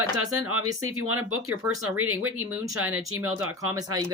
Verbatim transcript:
But doesn't, obviously, if you want to book your personal reading, whitney moonshine at gmail dot com is how you